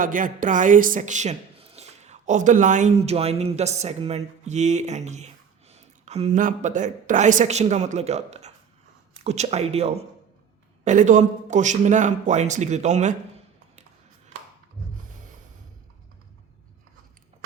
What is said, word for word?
आ गया try section of the line joining the segment ये and ये। हम ना पता है ट्राई सेक्शन का मतलब क्या होता है, कुछ आइडिया हो? पहले तो हम क्वेश्चन में ना पॉइंट्स लिख देता हूँ मैं।